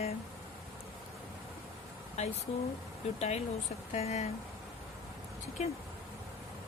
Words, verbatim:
है, आइसोब्यूटाइल हो सकता है, ठीक है।